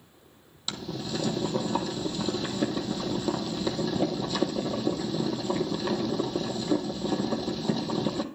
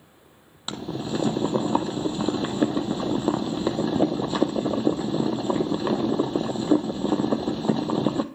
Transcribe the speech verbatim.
(no speech)